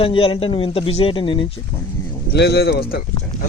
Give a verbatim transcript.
చేయాలంటే నువ్వు ఇంత బిజీ అయితే నేను నుంచి లేదు లేదు వస్తాను.